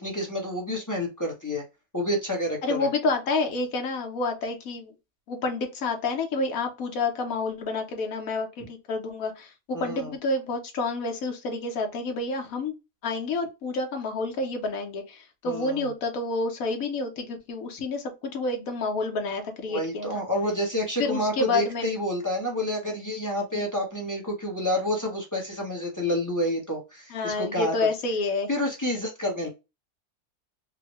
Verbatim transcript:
अपनी किस्मत वो भी उसमें हेल्प करती है, वो भी अच्छा अरे कैरेक्टर वो है। भी तो आता है, एक है ना वो आता है कि वो पंडित सा आता है ना कि भाई आप पूजा का माहौल बना के देना, मैं आके ठीक कर दूंगा। वो पंडित भी हम्म। तो एक बहुत स्ट्रांग वैसे उस तरीके से आता है कि भैया हम आएंगे और पूजा का माहौल का ये बनाएंगे। तो वो नहीं हम्म। होता तो वो सही भी नहीं होती, क्योंकि उसी ने सब कुछ वो एकदम माहौल बनाया था, क्रिएट वही किया तो, था। और वो जैसे अक्षय फिर कुमार उसके को बाद में देखते ही बोलता है ना, बोले अगर ये यहाँ पे है तो आपने मेरे को क्यों बुलाया, और वो सब उसको ऐसे समझ रहे थे लल्लू है ये तो, हाँ इसको ये क्या तो कर। ऐसे ही है। फिर उसकी इज्जत करने लगे।